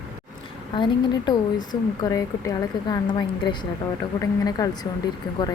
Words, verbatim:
അവനിങ്ങനെ ടോയ്സും കുറേ കുട്ടികളൊക്കെ കാണുന്നത് ഭയങ്കര ഇഷ്ടമാണ് കേട്ടോ. അവരുടെ കൂടെ ഇങ്ങനെ കളിച്ചുകൊണ്ടിരിക്കും കുറേ